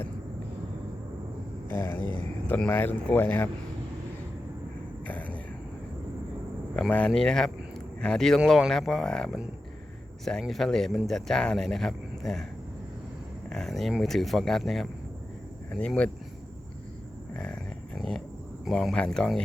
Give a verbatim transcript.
อ่านี่ต้นไม้ต้นกล้วยนะครับอ่านี่ประมาณนี้นะครับหาที่โล่งๆนะครับเพราะว่ามันแสงอินฟราเรดมันจะจ้าหน่อยนะครับอ่าอ่านี่มือถือโฟกัสนะครับอันนี้มืดอ่าอันนี้มองผ่านกล้อง